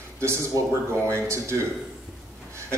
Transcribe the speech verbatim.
This is what we're going to do.